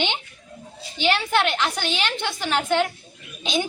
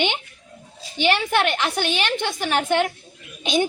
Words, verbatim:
ఏం సార్ అసలు ఏం చూస్తున్నారు సార్?